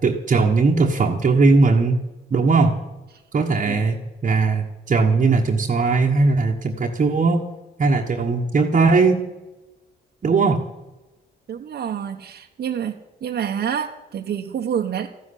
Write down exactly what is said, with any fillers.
tự trồng những thực phẩm cho riêng mình, đúng không? Có thể là trồng như là trồng xoài, hay là trồng cà chua, hay là trồng dâu tây, đúng không? Đúng rồi, nhưng mà nhưng mà á, tại vì khu vườn đã